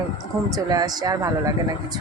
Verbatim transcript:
ঘুম চলে আসে, আর ভালো লাগে না কিছু।